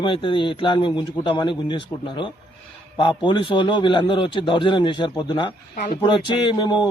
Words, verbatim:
ఏమైతుంది ఇట్లా అని మేము గుంజుకుంటామని గుంజేసుకుంటున్నారు. పోలీసు వాళ్ళు వీళ్ళందరూ వచ్చి దౌర్జన్యం చేశారు పొద్దున. ఇప్పుడు వచ్చి మేము